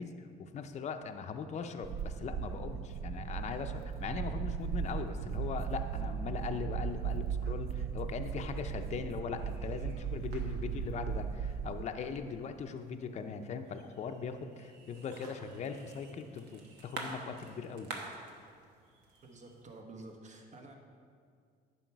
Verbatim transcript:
وفي نفس الوقت أنا هموت وأشرب، بس لأ ما باقومش، يعني أنا عايز أشرب مع إني المفروض مش مدمن أوي، بس اللي هو لأ أنا عمّال أقلِّب، أقلِّب، أقلِّب scroll اللي هو كأن في حاجة شدّاني، اللي هو لأ أنت لازم تشوف الفيديو الفيديو اللي بعد ده، أو لأ اقلب دلوقتي وشوف فيديو كمان فاهم؟ فالحوار بياخد بيفضل كده شغال في cycle بت بتاخد منّك وقت كبير أوي. بالضبط آه، بالضبط. أنا